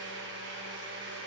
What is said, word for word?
(no speech)